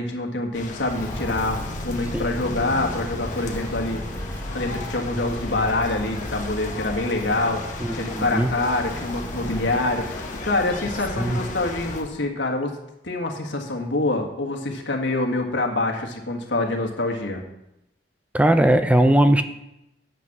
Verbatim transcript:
a gente não tem um tempo, sabe, de tirar um momento pra jogar, pra jogar, por exemplo, ali, eu lembro que tinha alguns jogos de baralho ali, de tabuleiro, que era bem legal, tinha de cara a cara, tinha um mobiliário. Cara, e a sensação de nostalgia em você, cara, você tem uma sensação boa ou você fica meio, meio pra baixo, assim, quando se fala de nostalgia? Cara, é, é uma mistura.